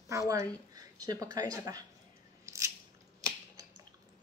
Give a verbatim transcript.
八万一，其实不开是吧？